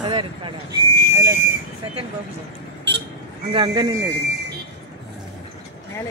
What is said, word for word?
அதான் இருக்கு கடை. அதில் செகண்ட் பாக்ஸ் அங்கே அங்கே நின்று எடுங்க.